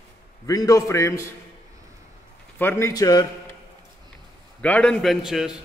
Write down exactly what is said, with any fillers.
window frames, furniture, garden benches,